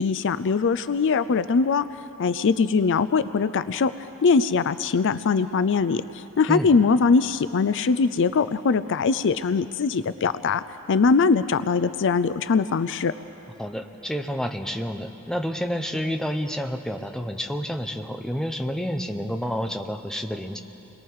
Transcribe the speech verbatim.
意象，比如说树叶或者灯光，哎，写几句描绘或者感受，练习啊，把情感放进画面里。那还可以嗯，模仿你喜欢的诗句结构，或者改写成你自己的表达，哎，慢慢的找到一个自然流畅的方式。好的，这些方法挺实用的。那读现代诗遇到意象和表达都很抽象的时候，有没有什么练习能够帮我找到和诗的连接？